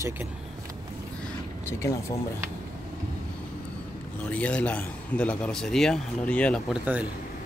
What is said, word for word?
Chequen, chequen la alfombra. A la orilla de la, de la carrocería, a la orilla de la puerta del,